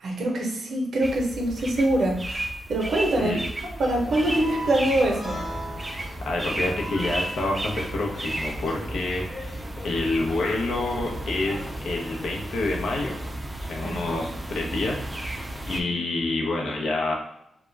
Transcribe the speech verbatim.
Ay, creo que sí, creo que sí, no estoy segura. Pero cuéntame, ¿para cuándo tienes planeado eso? Ah, pero fíjate que ya está bastante próximo porque el vuelo es el veinte de mayo, en unos tres días. Y bueno, ya